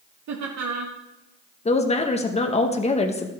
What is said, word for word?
Those matters have not altogether disappeared.